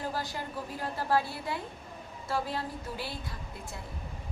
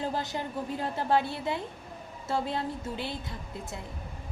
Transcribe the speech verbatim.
ভালোবাসার গভীরতা বাড়িয়ে দেয়, তবে আমি দূরেই থাকতে চাই।